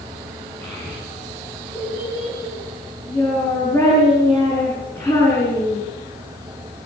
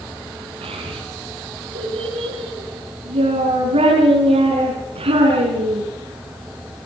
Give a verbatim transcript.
You're running out of time.